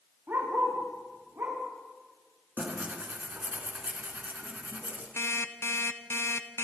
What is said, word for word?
(no speech)